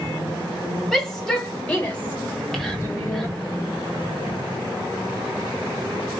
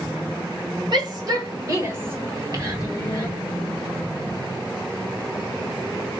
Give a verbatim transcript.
Mister Penis.